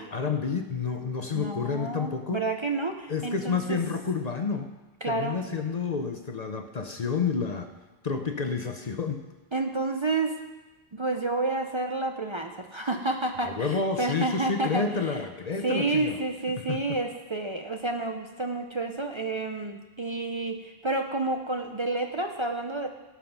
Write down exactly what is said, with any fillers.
R and B no, no se me no, ocurre a mí tampoco. ¿Verdad que no? Es Entonces, que es más bien rock urbano. Claro. Termina siendo este, la adaptación y la tropicalización. Entonces, pues yo voy a hacer la primera. A huevo, sí, sí, sí, créetela, créetela. Sí, sí, sí, sí, este, o sea, me gusta mucho eso. Eh, y, pero como con, de letras, hablando de